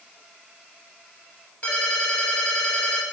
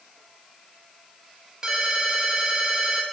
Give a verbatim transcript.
(no speech)